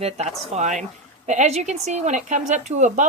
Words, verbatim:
it, that's fine. But as you can see, when it comes up to a bubble,